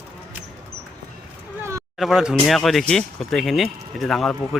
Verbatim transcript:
ইয়াৰ পৰা ধুনীয়াকৈ দেখি গোটেইখিনি, এইটো ডাঙৰ পুখুৰী।